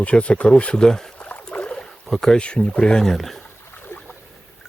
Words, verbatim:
Получается, коров сюда пока еще не пригоняли.